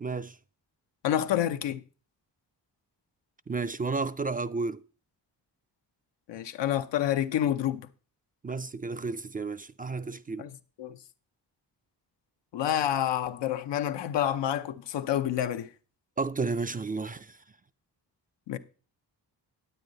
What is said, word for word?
ماشي. انا اختار هاري كين. ماشي، وانا هختار اجويرو. ماشي، انا هختار هاري كين ودروجبا. بس كده خلصت يا باشا، احلى تشكيل. بس بس. والله يا عبد الرحمن انا بحب العب معاك واتبسطت قوي باللعبه دي. اكتر يا باشا والله.